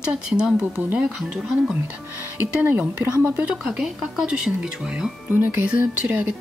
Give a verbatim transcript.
진짜 진한 부분을 강조를 하는 겁니다. 이때는 연필을 한번 뾰족하게 깎아주시는 게 좋아요. 눈을 계속 칠해야겠다